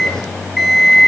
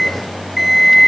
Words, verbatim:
(no speech)